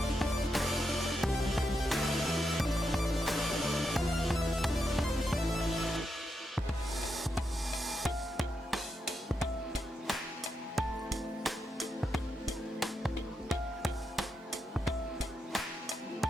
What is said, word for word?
(no speech)